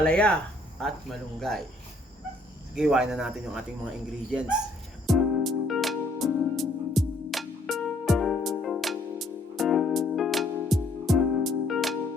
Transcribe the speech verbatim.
Palaya at malunggay. Sige, iwain na natin yung ating mga ingredients.